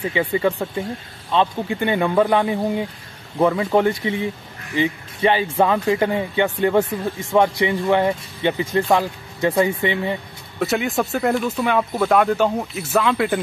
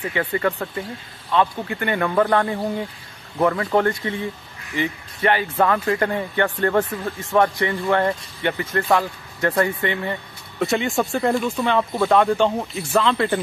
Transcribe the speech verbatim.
से कैसे कर सकते हैं, आपको कितने नंबर लाने होंगे गवर्नमेंट कॉलेज के लिए, एक क्या एग्ज़ाम पैटर्न है, क्या सिलेबस इस बार चेंज हुआ है या पिछले साल जैसा ही सेम है। तो चलिए सबसे पहले दोस्तों मैं आपको बता देता हूँ एग्ज़ाम पैटर्न